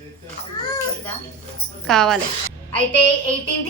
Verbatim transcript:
కావాలి. అయితే ఎయిటీన్త్